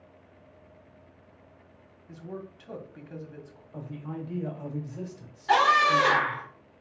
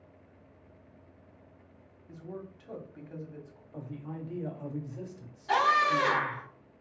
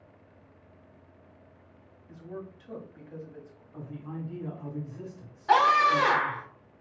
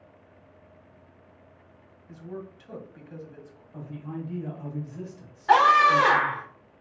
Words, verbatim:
His work took because of its of the idea of existence. Ah!